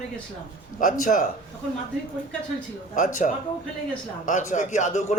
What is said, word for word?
গেছিলাম। আচ্ছা, তখন মাধ্যমিক পরীক্ষা চলছিল। আচ্ছা, ফেলে গেছিলাম। আচ্ছা, কি আদৌ